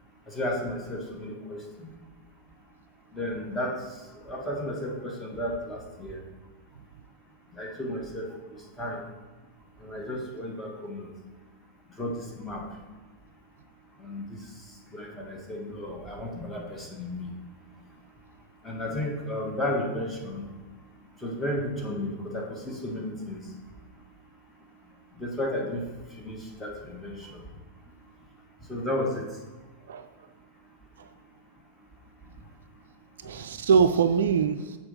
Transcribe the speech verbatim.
I started asking myself so many questions. Then that's after asking myself questions that last year, I told myself it's time. And I just went back home and draw this map on this life and I said, no, I want another person in me. And I think um, that invention, it was very good journey because I could see so many things. Despite I didn't finish that invention. So that was it. So for me,